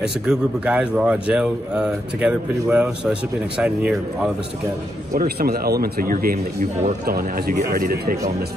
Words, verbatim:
It's a good group of guys. We're all gel uh, together pretty well, so it should be an exciting year, all of us together. What are some of the elements of your game that you've worked on as you get ready to take on this